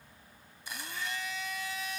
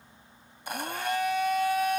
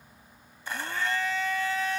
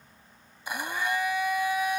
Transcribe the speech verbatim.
(no speech)